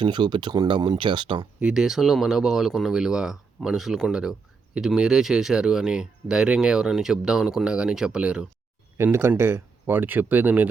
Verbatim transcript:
చూపించకుండా ముంచేస్తాం. ఈ దేశంలో మనోభావాలకు ఉన్న విలువ మనుషులకు ఉండదు. ఇది మీరే చేశారు అని ధైర్యంగా ఎవరైనా చెప్దాం అనుకున్నా కానీ చెప్పలేరు. ఎందుకంటే వాడు చెప్పేది నిజం